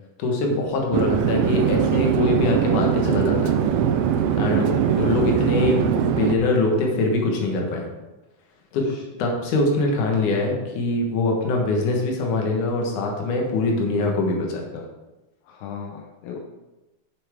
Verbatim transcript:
तो उसे बहुत बुरा लगता है कि ऐसे कोई भी आके मार के चला जाता है एंड उन लोग इतने बिलियनर लोग थे फिर भी कुछ नहीं कर पाए। तो तब से उसने ठान लिया है कि वो अपना बिजनेस भी संभालेगा और साथ में पूरी दुनिया को भी बचाएगा। हाँ, देखो